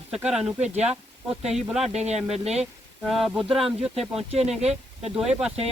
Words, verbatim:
ਘਰਾਂ ਨੂੰ ਭੇਜਿਆ। ਉੱਥੇ ਹੀ ਬੁਲਾਡੇ ਦੇ ਐਮ ਐਲ ਏ ਬੁੱਧ ਰਾਮ ਜੀ ਉੱਥੇ ਪਹੁੰਚੇ ਨੇਗੇ ਤੇ ਦੋਏ ਪਾਸੇ